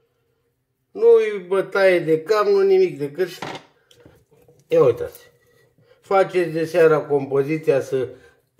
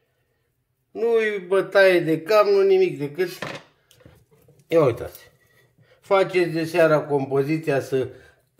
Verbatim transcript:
Nu-i bătaie de cap, nu nimic decât... Ia uitați. Faceți de seara compoziția să